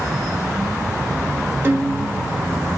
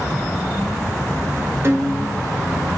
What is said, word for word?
(no speech)